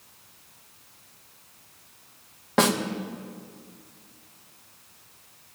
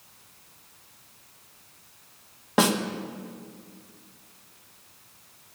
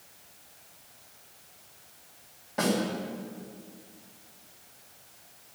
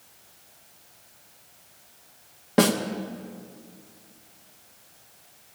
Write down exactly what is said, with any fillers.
(no speech)